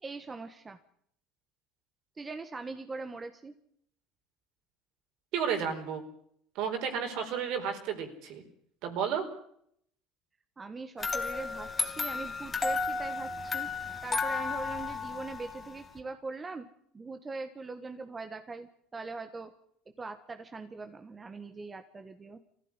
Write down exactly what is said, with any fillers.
এই সমস্যা। তুই জানিস আমি কি করে মরেছি? কি করে জানবো? তোমাকে তো এখানে সশরীরে ভাসতে দেখছি। তা বলো। আমি সশরীরে ভাসছি, আমি ভূত হয়েছি তাই ভাসছি। তারপরে আমি ভাবলাম যে জীবনে বেঁচে থেকে কি বা করলাম, ভূত হয়ে একটু লোকজনকে ভয় দেখাই, তাহলে হয়তো একটু আত্মাটা শান্তি পাবে, মানে আমি নিজেই আত্মা যদিও।